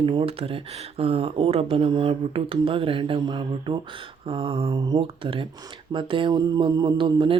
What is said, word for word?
ನೋಡ್ತಾರೆ. ಊರ ಹಬ್ಬನ ಮಾಡಿಬಿಟ್ಟು ತುಂಬ ಗ್ರ್ಯಾಂಡಾಗಿ ಮಾಡಿಬಿಟ್ಟು ಹೋಗ್ತಾರೆ. ಮತ್ತು ಒಂದು ಒಂದೊಂದು ಮನೇಲಿ